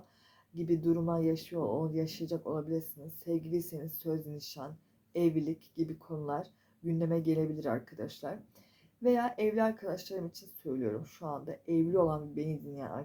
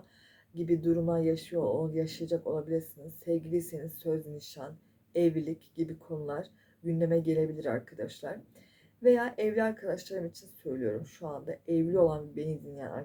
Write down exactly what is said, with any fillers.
gibi duruma yaşıyor, yaşayacak olabilirsiniz. Sevgiliyseniz söz, nişan, evlilik gibi konular gündeme gelebilir arkadaşlar. Veya evli arkadaşlarım için söylüyorum, şu anda evli olan beni dinleyen